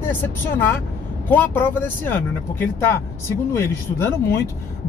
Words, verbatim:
decepcionar com a prova desse ano, né? Porque ele está, segundo ele, estudando muito,